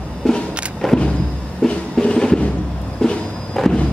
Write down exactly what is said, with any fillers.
(no speech)